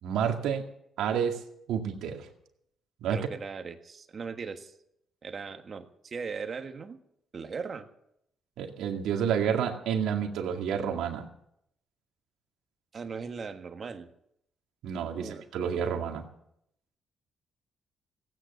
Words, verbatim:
Marte, Ares, Júpiter. ¿No es Creo que que era Ares. No, mentiras. Era, no, sí, era Ares, ¿no? La guerra. el el dios de la guerra en la mitología romana? Ah, no es en la normal. No, dice mitología romana.